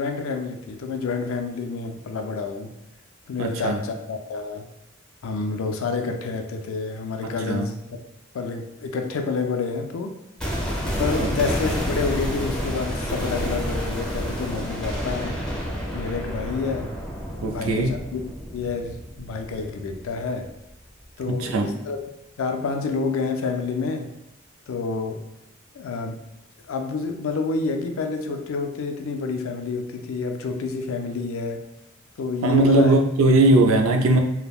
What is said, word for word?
Joint family थी, तो मैं जॉइंट फैमिली में पला बड़ा हूँ। तो मेरा अच्छा। चाचा था, हम लोग सारे इकट्ठे रहते थे, हमारे अच्छा। कजन्स पले इकट्ठे पले बड़े हैं। तो पर जैसे जैसे बड़े हो गए तो उसके बाद सब अलग अलग हो गए। पहले तो मम्मी पापा है, फिर एक भाई है, भाई ओके। की शादी हुई है, भाई का एक बेटा है। तो अच्छा। इस तरह चार पांच लोग हैं फैमिली में। तो अ, अब मतलब वही है कि पहले छोटे होते इतनी बड़ी फैमिली होती थी, अब छोटी सी फैमिली है। तो हाँ ये होता है। मतलब तो यही हो गया ना कि